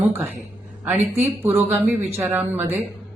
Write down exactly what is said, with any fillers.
प्रमुख आहे आणि ती पुरोगामी विचारांमध्ये